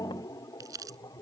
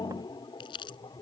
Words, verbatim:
(no speech)